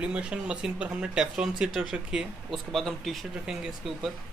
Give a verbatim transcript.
Sublimation machine पर हमने Teflon sheet रख रखी है, उसके बाद हम टी शर्ट रखेंगे इसके ऊपर।